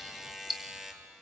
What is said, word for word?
(no speech)